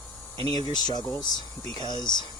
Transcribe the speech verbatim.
any of your struggles, because